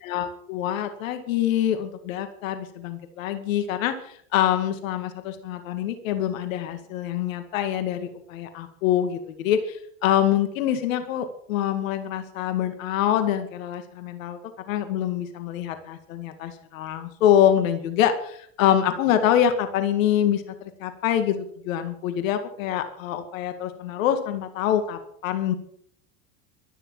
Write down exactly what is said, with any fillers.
bisa kuat lagi untuk daftar, bisa bangkit lagi. Karena, mmm, selama satu setengah tahun ini kayak belum ada hasil yang nyata ya dari upaya aku gitu. Jadi, eee, mungkin di sini aku me mulai ngerasa burnout dan kayak lelah secara mental tuh karena belum bisa melihat hasil nyata secara langsung dan juga, mmm, aku nggak tahu ya kapan ini bisa tercapai gitu tujuanku. Jadi aku kayak, eee, upaya terus-menerus tanpa tahu kapan